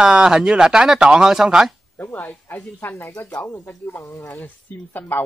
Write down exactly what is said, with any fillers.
À, hình như là trái nó tròn hơn xong Khởi. Đúng rồi, ở sim xanh này có chỗ người ta kêu bằng sim xanh bầu.